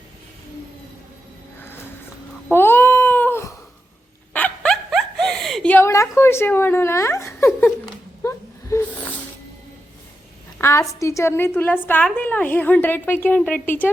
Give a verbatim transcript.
ओ एवढा खुश आहे म्हणून. आज टीचरने तुला स्टार दिला. हे हंड्रेड पैकी हंड्रेड टीचर